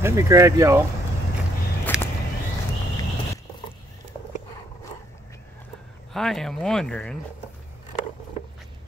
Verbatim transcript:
Let me grab y'all. I am wondering